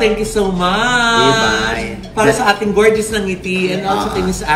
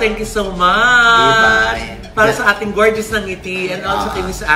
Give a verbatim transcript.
Thank you so much. Bye. Para sa ating gorgeous na ngiti and also to Miss